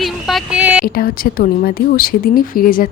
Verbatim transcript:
রিম্পাকে। এটা হচ্ছে তনিমাদি, ও সেদিনই ফিরে যাচ্ছে